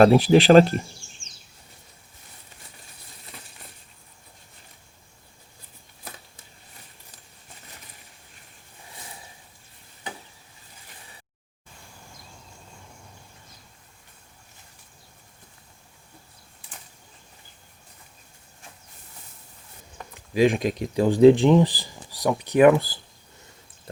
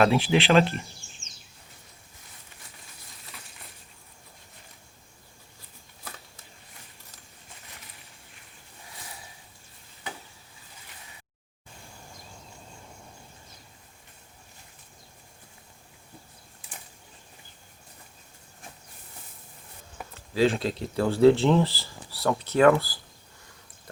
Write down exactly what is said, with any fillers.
A gente deixa ela aqui. Vejam que aqui tem os dedinhos, são pequenos.